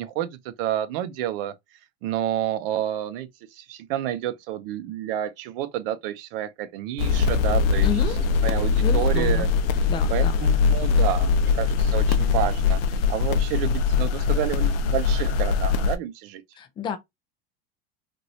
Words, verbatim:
не ходят, это одно дело, но, а, знаете, вс всегда найдется вот дл для чего-то, да, то есть своя какая-то ниша, да, то Мгм. есть своя Безусловно. аудитория. Да, да. Поэтому да, мне кажется, очень важно. А вы вообще любите, ну, вот вы сказали, вы в больших городах, да, любите жить? Да.